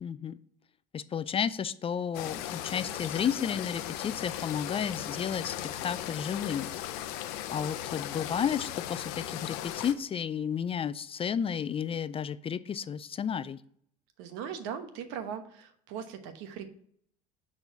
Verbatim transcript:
Мгм. То есть получается, что участие зрителей на репетициях помогает сделать спектакль живым. А вот э, бывает, что после таких репетиций меняют сцены или даже переписывают сценарий? Знаешь, да, ты права. После таких